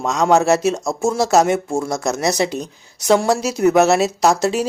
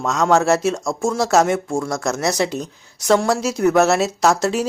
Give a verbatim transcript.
महामार्गातील अपूर्ण कामे पूर्ण करण्यासाठी संबंधित विभागाने तातडीने